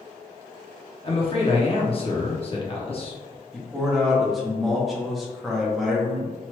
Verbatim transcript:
I'm afraid I am, sir, said Alice. He poured out a tumultuous cry, vibrant